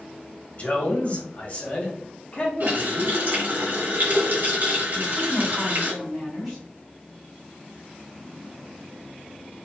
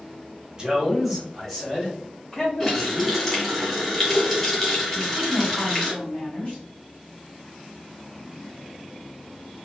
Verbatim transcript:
Jones, I said, can you read? You should know common cold manners.